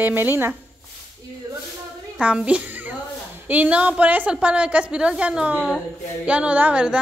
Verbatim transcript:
Eh, Melina. ¿Y del otro lado también? También. No, y no, por eso el palo de Caspirol ya no, ya no da, ¿verdad?